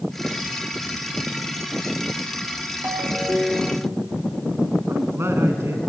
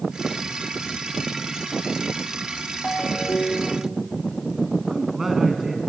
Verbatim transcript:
What is it?